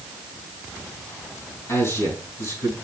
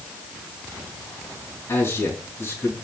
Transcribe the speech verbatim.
As yet, this could